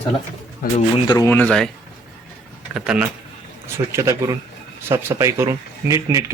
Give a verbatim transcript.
चला माझं ऊन तर ऊनच आहे. खतरनाक. स्वच्छता करून साफसफाई करून नीट नीट